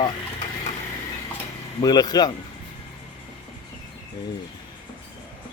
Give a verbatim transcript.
มือละเครื่อง